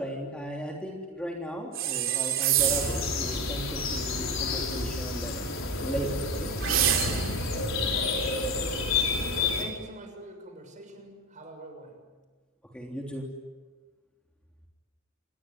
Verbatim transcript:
Fine. I, I think right now uh, I, I gotta we can continue this conversation later. Thank you so much for your conversation. Have a great one. Okay, you too.